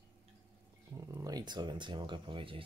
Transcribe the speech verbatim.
No i co więcej mogę powiedzieć?